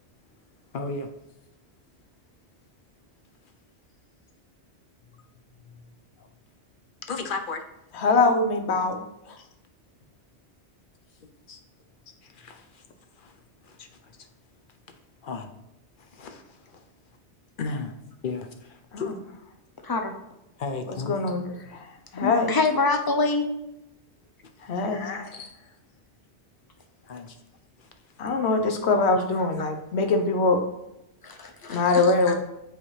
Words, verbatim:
Oh iya. Movie clapboard. Hello, mấy bao. Hi. Yeah. Hi. Hey. What's going on? Hey. Hey, broccoli. Hey. I don't know what this clubhouse doing, like making people moderate